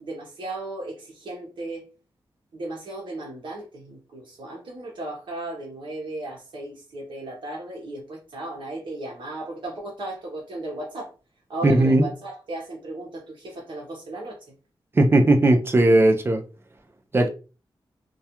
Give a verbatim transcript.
demasiado exigentes, demasiado demandantes incluso. Antes uno trabajaba de nueve a seis, siete de la tarde y después, chao, nadie te llamaba, porque tampoco estaba esta cuestión del WhatsApp. Ahora con el Ujú. WhatsApp te hacen preguntas tu jefa hasta las doce de la noche. Sí, de hecho. Ya,